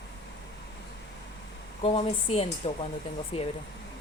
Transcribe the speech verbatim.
¿Cómo me siento cuando tengo fiebre?